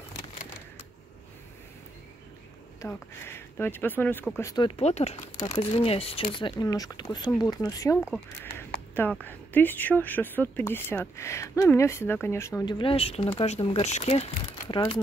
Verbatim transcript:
Так, давайте посмотрим, сколько стоит Поттер. Так, извиняюсь сейчас за немножко такую сумбурную съемку. Так, тысяча шестьсот пятьдесят. Ну, и меня всегда, конечно, удивляет, что на каждом горшке разные